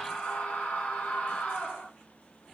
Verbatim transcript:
(no speech)